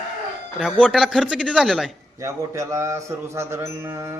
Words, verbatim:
तर ह्या गोट्याला खर्च किती झालेला आहे? या गोट्याला सर्वसाधारण